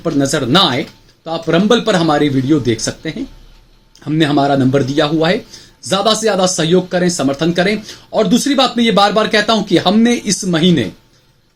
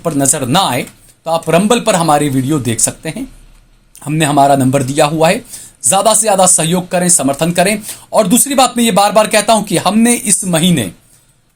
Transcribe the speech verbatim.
पर नजर ना आए तो आप रंबल पर हमारी वीडियो देख सकते हैं। हमने हमारा नंबर दिया हुआ है। ज्यादा से ज्यादा सहयोग करें, समर्थन करें। और दूसरी बात मैं ये बार बार कहता हूं कि हमने इस महीने